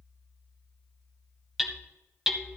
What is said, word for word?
(no speech)